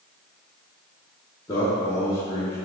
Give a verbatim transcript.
Duck calls screech